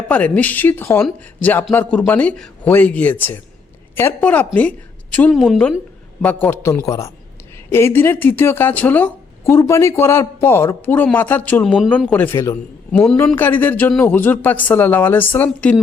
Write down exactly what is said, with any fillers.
ব্যাপারে নিশ্চিত হন যে আপনার কুরবানি হয়ে গিয়েছে। এরপর আপনি চুল মুন্ডন বা কর্তন করা। এই দিনের তৃতীয় কাজ হলো কুরবানি করার পর পুরো মাথার চুল মুন্ডন করে ফেলুন। মুন্ডনকারীদের জন্য হুজুর পাক সাল্লাল্লাহু আলাইহি ওয়াসাল্লাম তিন